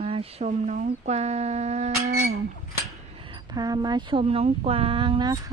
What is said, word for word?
มาชมน้องกวางพามาชมน้องกวางนะคะ